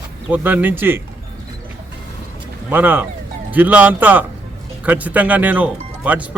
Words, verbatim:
పొద్దున్న నుంచి మన జిల్లా అంతా ఖచ్చితంగా నేను పార్టిసిపేట్